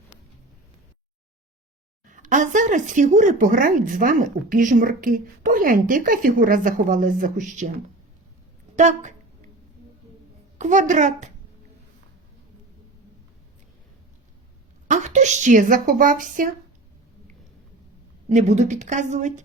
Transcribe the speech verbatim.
А зараз фігури пограють з вами у піжмурки. Погляньте, яка фігура заховалась за кущем. Так, квадрат. А хто ще заховався? Не буду підказувати.